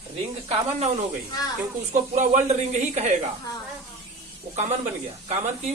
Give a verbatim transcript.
Ring common noun हो गई, क्योंकि उसको पूरा वर्ल्ड रिंग ही कहेगा, वो कॉमन बन गया। कॉमन की